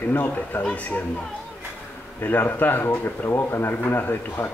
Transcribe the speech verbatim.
que no te está diciendo, el hartazgo que provocan algunas de tus acciones.